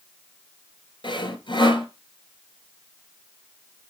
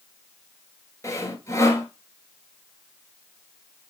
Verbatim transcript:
(no speech)